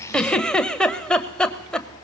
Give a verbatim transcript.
(no speech)